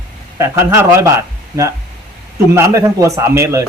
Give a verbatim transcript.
แปดพันห้าร้อยบาทนะจุ่มน้ำได้ทั้งตัวสามเมตรเลย